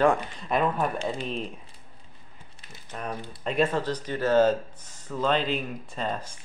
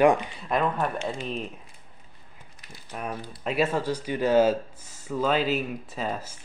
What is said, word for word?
don't, I don't have any, um, I guess I'll just do the sliding test.